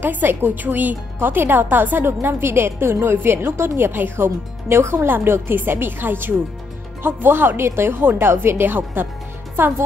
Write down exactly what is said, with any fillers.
Cách dạy của Chu Y có thể đào tạo ra được năm vị đệ tử nổi viện lúc tốt nghiệp hay không? Nếu không làm được thì sẽ bị khai trừ. Hoặc Vũ Hạo đi tới Hồn Đạo Viện để học tập. Phạm Vũ